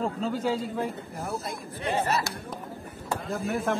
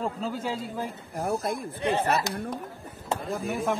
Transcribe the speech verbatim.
रोकना भी चाहिए कि भाई क्या हो कहीं उसके हिसाब से जब मेरे सामने